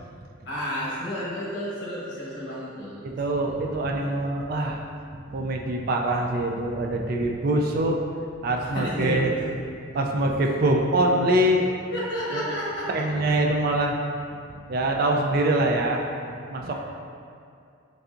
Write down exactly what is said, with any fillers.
Ah, seru itu itu seru tuh, seru-seru banget tuh. Itu itu anime, wah komedi parah sih itu, ada Dewi Bosok, Arsmage Arsmage Bob Only, tanknya itu malah ya tahu sendiri lah ya, masuk